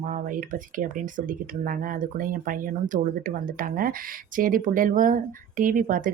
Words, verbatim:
வயிறு பசிக்கு அப்படின்னு சொல்லிக்கிட்டு இருந்தாங்க. அதுக்குள்ளே என் பையனும் தொழுதுட்டு வந்துட்டாங்க. சரி பிள்ளைகளுவ டிவி பார்த்து